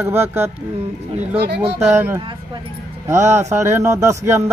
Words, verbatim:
लगभग लोग बोलता है हाँ साढ़े नौ दस के अंदर